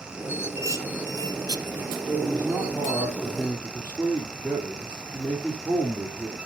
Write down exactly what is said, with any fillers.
It is not hard for him to persuade Judge to make his home with him.